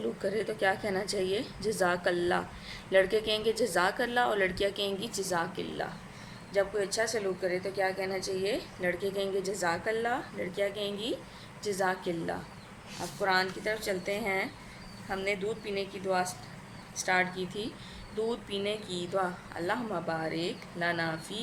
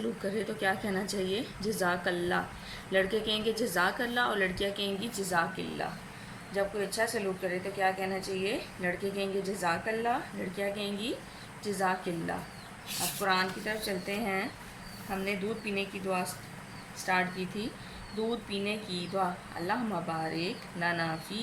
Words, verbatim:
शुरू करें तो क्या कहना चाहिए? जज़ाकल्लाह। लड़के कहेंगे जज़ाकल्लाह और लड़कियाँ कहेंगी जज़ाकिल्लाह। जब कोई अच्छा सलूक करे तो क्या कहना चाहिए? लड़के कहेंगे जज़ाकल्लाह, लड़कियाँ कहेंगी जज़ाकिल्लाह। अब कुरान की तरफ चलते हैं। हमने दूध पीने की दुआ स्टार्ट की थी। दूध पीने की दुआ, अल्लाहुम्मा बारिक लना फी